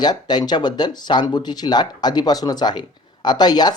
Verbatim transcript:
त्यांच्याबद्दल सहानुभूतीची लाट आधीपासूनच आहे. आता याच